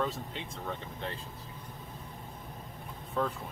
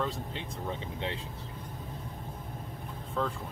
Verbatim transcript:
Frozen pizza recommendations. First one.